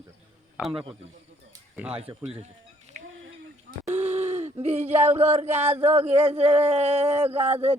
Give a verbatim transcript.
আমরা প্রতিনিধি হ্যাঁ আইসা পুলিশ এসে বিশাল ঘর কাজ গেছে কাজে